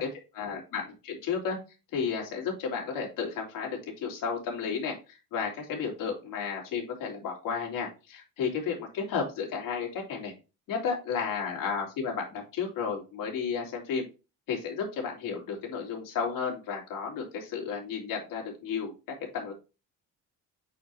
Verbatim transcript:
Cái việc mà bạn chuyển trước á, thì, à, sẽ giúp cho bạn có thể tự khám phá được cái chiều sâu tâm lý nè, và các cái biểu tượng mà phim có thể là bỏ qua nha. Thì cái việc mà kết hợp giữa cả hai cái cách này này, nhất á là, à, khi mà bạn đọc trước rồi mới đi, a, xem phim, thì sẽ giúp cho bạn hiểu được cái nội dung sâu hơn và có được cái sự, à, nhìn nhận ra được nhiều các cái tầng